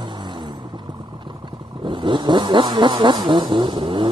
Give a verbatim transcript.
(no speech)